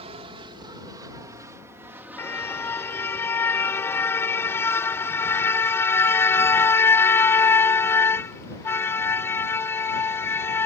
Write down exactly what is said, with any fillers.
(no speech)